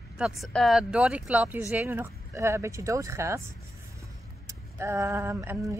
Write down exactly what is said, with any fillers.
dat uh, door die klap je zenuw nog uh, een beetje doodgaat. Um, en